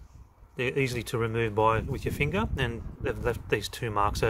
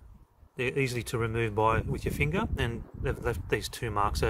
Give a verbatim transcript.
They're easy to remove by with your finger, and they've left these two marks over